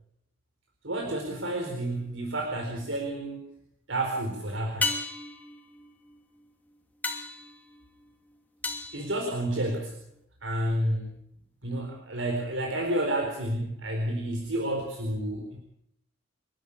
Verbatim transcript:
So what justifies the, the fact that she's selling that food for that price? It's just unchecked. And you know, like like every other thing, I believe it's still up to